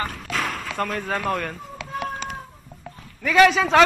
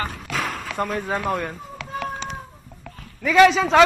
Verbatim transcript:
上面一直在冒烟。你可以先找。